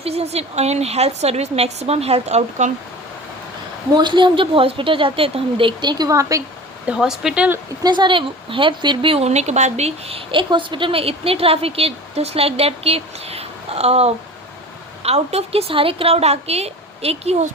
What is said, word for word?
Efficiency in health service, maximum health outcome. Mostly हम जब hospital जाते हैं तो हम देखते हैं कि वहाँ पे हॉस्पिटल इतने सारे हैं, फिर भी होने के बाद भी एक हॉस्पिटल में इतनी ट्रैफिक है जस्ट लाइक दैट कि आउट ऑफ के सारे क्राउड आके एक ही